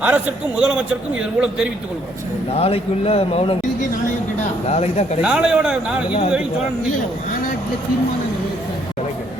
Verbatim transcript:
அரசுக்கும் முதலமைச்சருக்கும் இதன் மூலம் தெரிவித்துக் கொள்கிறோம். நாளைக்குள்ள மௌனம் நாளைக்கு தான் நாளையோட நாளைக்கு